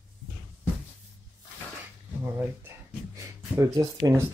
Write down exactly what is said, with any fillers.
All right, so just finished